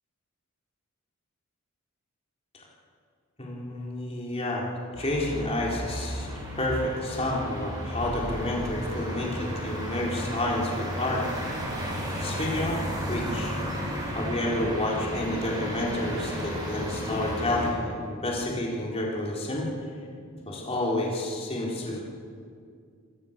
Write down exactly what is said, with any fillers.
Mm, yeah, Chasing Ice is a perfect example of how documentary filmmaking can merge science with art. Speaking of which, have you ever watched any documentaries that blend storytelling and investigating journalism? It was always seems to